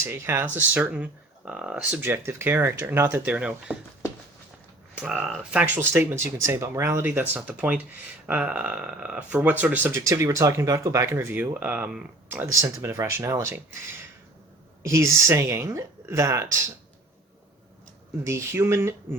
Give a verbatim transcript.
has a certain uh, subjective character. Not that there are no uh, factual statements you can say about morality. That's not the point. Uh, for what sort of subjectivity we're talking about, go back and review um, the sentiment of rationality. He's saying that the human